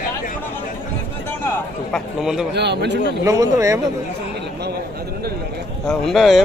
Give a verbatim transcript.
నువ్వు ముందు నువ్వు ముందు ఏమన్నా ఉండ